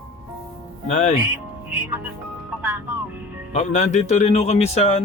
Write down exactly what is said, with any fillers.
Nay. Eh, eh, mag-asok pa ako. Oh, nandito rin ho kami sa